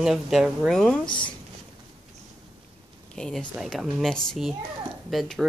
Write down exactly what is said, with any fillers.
One of the rooms. Okay, there's like a messy bedroom.